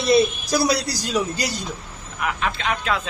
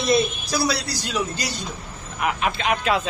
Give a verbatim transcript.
সেরকম বাজে তিরিশ ছিল উনি দিয়েছিল আটকা আটকা আছে